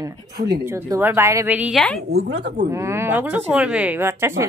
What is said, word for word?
চোদ্দ বার বাইরে বেরিয়ে যায়, ওইগুলো তো করবে, ওগুলো করবে বাচ্চা ছেলে।